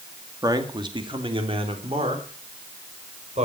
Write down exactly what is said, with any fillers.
Frank was becoming a man of mark,